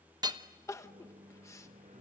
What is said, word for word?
(no speech)